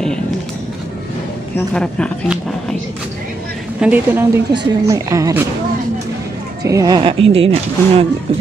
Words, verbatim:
Ayan. Yung harap ng aking bahay. Nandito lang din kasi yung may-ari. Kaya hindi na ako nag